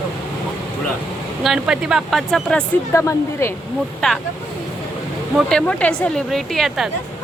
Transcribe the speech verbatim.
गणपती बाप्पाचं प्रसिद्ध मंदिर आहे, मोठा. मोठे मोठे सेलिब्रिटी येतात.